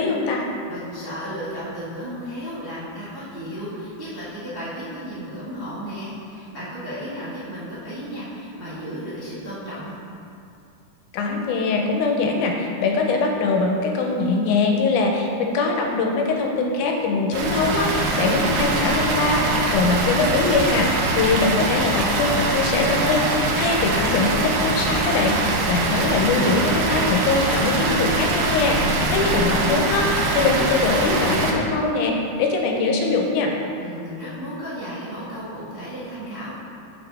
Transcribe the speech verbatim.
hông ta? Đừng sợ lựa chọn từ ngữ không khéo làm người ta khó chịu, nhất là khi cái bài viết có nhiều người ủng hộ nè. Bạn có gợi ý nào giúp mình góp ý nha, mà giữ được cái sự tôn trọng không? Có nha, cũng đơn giản nè, bạn có thể bắt đầu bằng cái câu nhẹ nhàng như là "Mình có đọc được mấy cái thông tin khác về nguồn chính thống á, bạn có thể tham khảo thêm ba." Rồi mình cứ góp ý đi nè, thì bạn có thể là tập trung chia sẻ thông tin thay vì chỉ định cái thông sai các bạn. Và nhớ là luôn giữ cái thái độ tôn trọng với những người khác đó nha. Nếu trường hợp đúng á, thì mình sẽ gợi ý bạn các cái câu nè, để cho bạn dễ sử dụng nha.